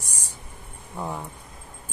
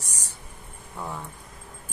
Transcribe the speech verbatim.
Ó,